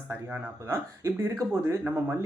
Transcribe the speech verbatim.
சரியான ஆப்பு தான். இப்படி இருக்க போது நம்ம மல்லி